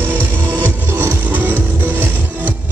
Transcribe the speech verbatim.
(no speech)